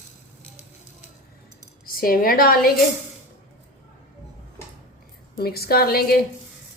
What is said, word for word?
सेवियां डाल लेंगे, मिक्स कर लेंगे।